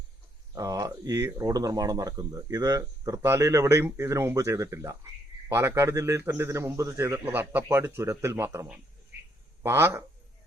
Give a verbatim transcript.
ഈ റോഡ് നിർമ്മാണം നടക്കുന്നത്. ഇത് തൃത്താലയിൽ എവിടെയും ഇതിനു മുമ്പ് ചെയ്തിട്ടില്ല. പാലക്കാട് ജില്ലയിൽ തന്നെ ഇതിനു മുമ്പ് ഇത് ചെയ്തിട്ടുള്ളത് അട്ടപ്പാടി ചുരത്തിൽ മാത്രമാണ്. അപ്പോൾ ആ